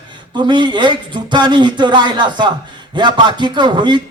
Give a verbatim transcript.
तुम्ही एकजुटाने इथं राहिला असा या बाकी का होईत